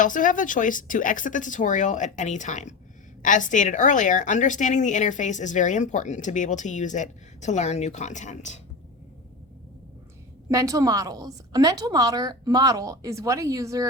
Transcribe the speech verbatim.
You also have the choice to exit the tutorial at any time. As stated earlier, understanding the interface is very important to be able to use it to learn new content. Mental models. A mental model, model is what a user